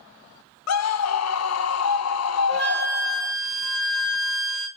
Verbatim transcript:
(no speech)